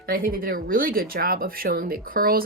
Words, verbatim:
And I think they did a really good job of showing that curls